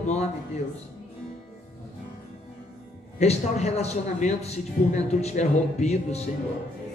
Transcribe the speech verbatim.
nome, Deus. Restaura relacionamentos, se porventura estiver rompido, Senhor.